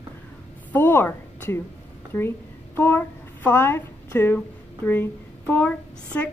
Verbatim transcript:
four, two, three, four, five, two, three, four, six,